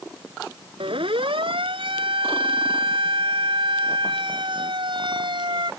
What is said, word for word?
(no speech)